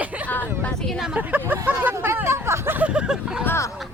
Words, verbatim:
Ah, sige na, mag-review. Ang banda pa. Ah.